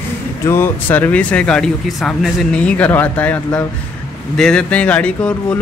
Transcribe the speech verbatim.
जो सर्विस है गाड़ियों की सामने से नहीं करवाता है, मतलब दे देते हैं गाड़ी को और वो